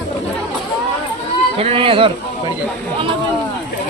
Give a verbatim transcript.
ধর